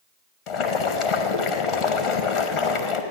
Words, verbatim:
(no speech)